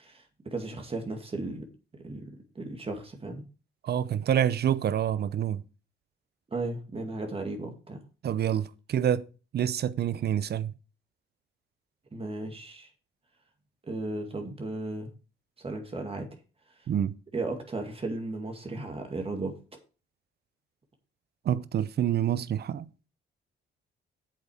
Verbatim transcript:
بكذا شخصية في نفس ال... ال... الشخص، فاهم؟ اه كان طالع الجوكر، اه مجنون. ايوه، بيعمل حاجات غريبة وبتاع. طب يلا كده لسه اتنين اتنين، اسأل. ماشي. أه طب أه أسألك سؤال عادي. مم. ايه أكتر فيلم مصري حقق إيرادات؟ أكتر فيلم مصري حقق